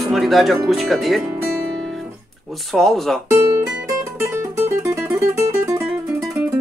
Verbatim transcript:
sonoridade acústica dele. Os solos, ó.